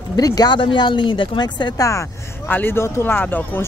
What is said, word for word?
Obrigada, minha linda. Como é que você tá? Ali do outro lado, ó, com